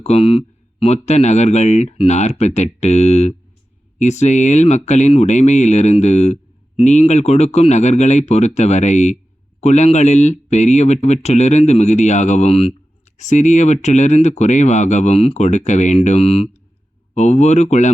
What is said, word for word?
மொத்த நகர்கள் நாற்பத்தெட்டு. இஸ்ரேல் மக்களின் உடைமையிலிருந்து நீங்கள் கொடுக்கும் நகர்களை பொறுத்தவரை குலங்களில் பெரியவற்றிலிருந்து மிகுதியாகவும் சிறியவற்றிலிருந்து குறைவாகவும் கொடுக்க வேண்டும். ஒவ்வொரு குளம்